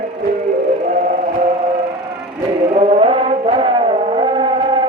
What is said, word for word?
(no speech)